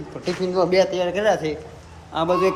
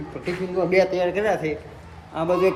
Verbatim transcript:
ટિફિનમાં બે તૈયાર કર્યા છે. આ બધું